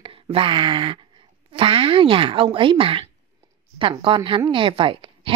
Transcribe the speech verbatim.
và phá nhà ông ấy mà. Thằng con hắn nghe vậy